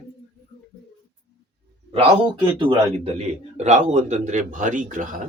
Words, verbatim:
ರಾಹು ಕೇತುಗಳಾಗಿದ್ದಲ್ಲಿ, ರಾಹು ಅಂತಂದ್ರೆ ಭಾರಿ ಗ್ರಹ,